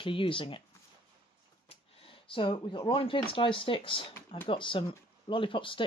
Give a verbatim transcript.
directly using it. So we've got rolling pin, sky sticks, I've got some lollipop sticks.